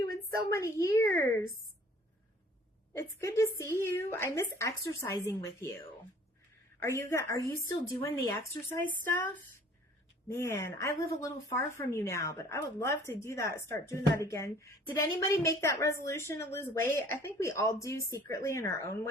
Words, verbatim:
you in so many years. It's good to see you. I miss exercising with you. Are you are you still doing the exercise stuff? Man, I live a little far from you now, but I would love to do that, start doing that again. Did anybody make that resolution to lose weight? I think we all do secretly in our own way.